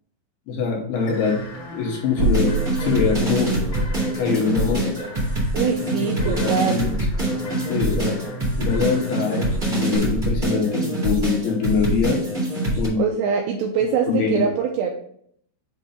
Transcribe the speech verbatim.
O sea, la verdad, eso es como si hubiera, si hubiera como caído una moneda. Uy, sí, total. Sí, o sea, una levantada muy impresionante en el primer día. O Un, sea, ¿y tú pensaste un que era niño. porque